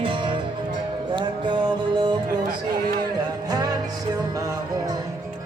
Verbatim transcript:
Like all the locals here, I've had to sell my home.